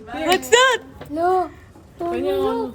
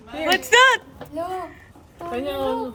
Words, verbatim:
What's that? No. Kanya ano?